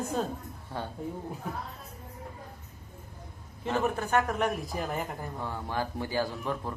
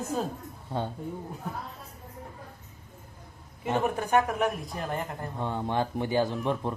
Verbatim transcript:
हा किलोभर तर साखर लागली चियाला एका टाइम. हा मग आतमध्ये अजून भरपूर